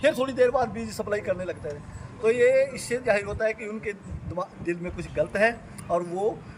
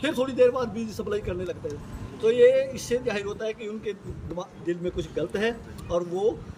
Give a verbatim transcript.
फिर थोड़ी देर बाद बिजली सप्लाई करने लगता है। तो ये इससे जाहिर होता है कि उनके दिल में कुछ गलत है और वो